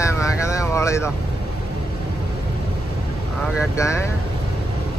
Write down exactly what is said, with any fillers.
ਮੈਂ ਕਹਿੰਦਾ ਵਾਲੇ ਦਾ ਆ ਗਿਆ ਗਏ